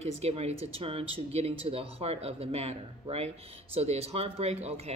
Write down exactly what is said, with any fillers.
is getting ready to turn to getting to the heart of the matter, right? So there's heartbreak, okay.